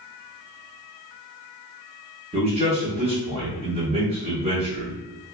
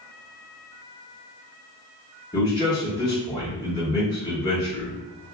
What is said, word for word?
It was just at this point in the Minks' adventure